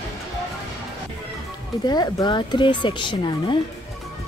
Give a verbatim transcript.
ഇത് birthday section ആണ്.